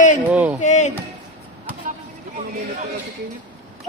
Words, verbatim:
Oh.